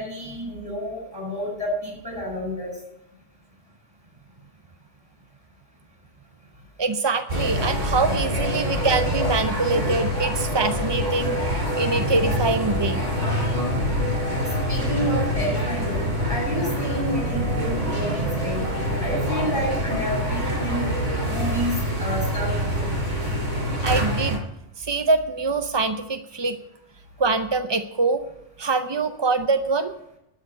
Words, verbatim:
We know about the people around us. Exactly, and how easily we can be manipulated. It's fascinating in a terrifying way. Speaking of terrifying, have you seen many good movies lately? I feel like I have been in movies uh, stuff. I did see that new scientific flick, Quantum Echo. Have you caught that one?